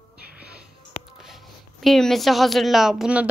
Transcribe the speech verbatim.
Birimizi hazırla. Buna da